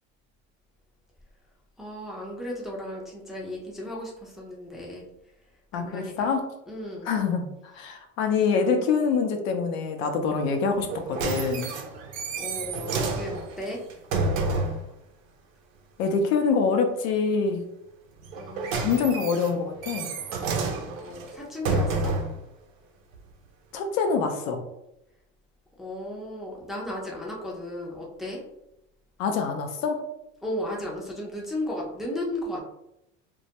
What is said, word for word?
아, 안 그래도 너랑 진짜 얘기 좀 하고 싶었었는데, 아, 간만이다. 그랬어? 응. 아니, 애들 키우는 문제 때문에 나도 너랑 얘기하고 싶었거든. 어, 왜 어때? 애들 키우는 거 어렵지. 점점 더 어려운 것 같아. 어, 사춘기 왔어? 첫째는 왔어. 어, 나는 아직 안 왔거든. 어때? 아직 안 왔어? 어, 아직 안 왔어. 좀 늦은 거 같, 늦는 거 같.